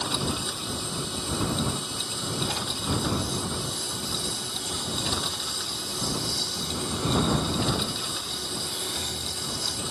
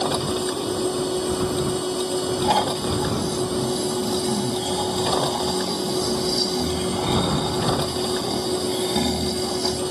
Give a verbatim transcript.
(no speech)